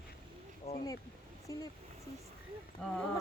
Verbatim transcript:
Oh. Silip. Silip. Sis. Oo.